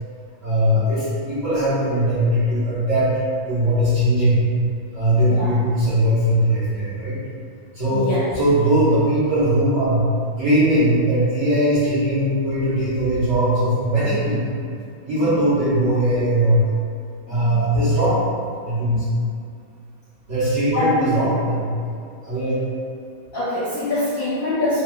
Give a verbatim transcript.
Uh, if people have the mentality to adapt to what is changing, uh, they will be able to survive for the lifetime, right? So, Yes. so though the people who are claiming that A I is taking going to take away jobs of many people, even though they know A I or not, uh, is wrong. That means that statement is wrong. I mean, like, Okay, see, the statement is